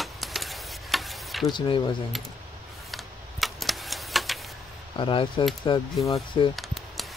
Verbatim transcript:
कुछ नहीं बचेंगे। और ऐसा ऐसा दिमाग से